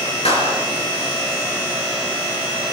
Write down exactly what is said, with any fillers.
(no speech)